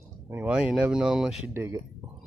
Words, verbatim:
Anyway, you never know unless you dig it.